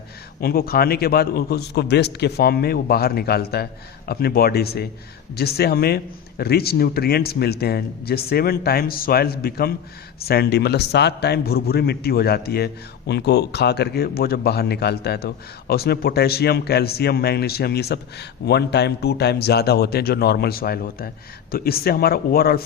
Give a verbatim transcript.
उनको खाने के बाद उनको उसको वेस्ट के फॉर्म में वो बाहर निकालता है अपनी बॉडी से, जिससे हमें रिच न्यूट्रिएंट्स मिलते हैं। जिस seven times soils become Sandy, मतलब सात टाइम भुरभुरी मिट्टी हो जाती है उनको खा करके वो जब बाहर निकालता है तो। और उसमें पोटेशियम, कैल्शियम, मैग्नीशियम ये सब वन टाइम टू टाइम ज़्यादा होते हैं जो नॉर्मल सॉइल होता है। तो इससे हमारा ओवरऑल